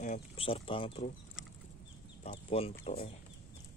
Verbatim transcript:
Eh, besar banget bro, babon betoknya.